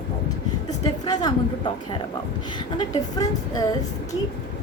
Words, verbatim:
about. This difference I'm going to talk here about. And the difference is keep